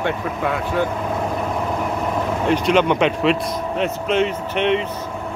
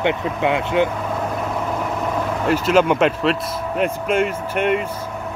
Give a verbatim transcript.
Bedford Bachelor. I used to love my Bedfords. There's the blues, the twos.